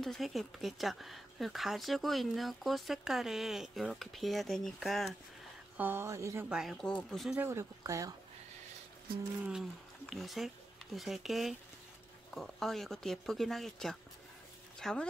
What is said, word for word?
더 색이 예쁘겠죠? 그리고 가지고 있는 꽃 색깔에 이렇게 비해야 되니까 어, 이 색 말고 무슨 색으로 해볼까요? 음, 이 색, 이 색에 어, 이것도 예쁘긴 하겠죠? 자문색